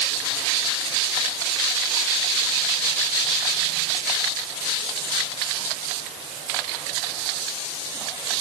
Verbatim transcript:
(no speech)